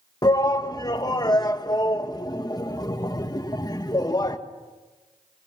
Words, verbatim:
From your asshole, people like